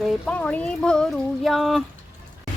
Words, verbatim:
पाणी भरूया.